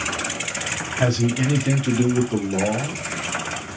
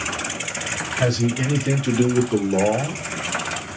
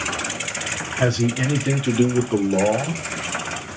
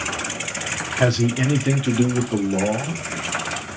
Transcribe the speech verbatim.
Has he anything to do with the law?